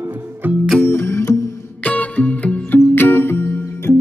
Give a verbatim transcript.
(no speech)